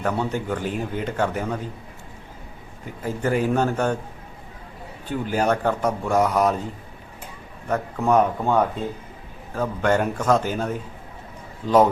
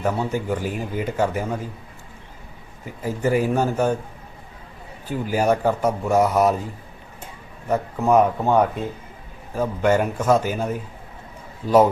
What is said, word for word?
ਦਮਨ ਤੇ ਗੁਰਲੀਨ ਵੇਟ ਕਰਦੇ ਉਹਨਾਂ ਦੀ। ਤੇ ਇੱਧਰ ਇਹਨਾਂ ਨੇ ਤਾਂ ਝੂਲਿਆਂ ਦਾ ਕਰਤਾ ਬੁਰਾ ਹਾਲ ਜੀ, ਦਾ ਘੁਮਾ ਘੁਮਾ ਕੇ ਇਹਦਾ ਬੈਰੰਗ ਘਸਾਤੇ ਇਹਨਾਂ ਦੇ। ਲਓ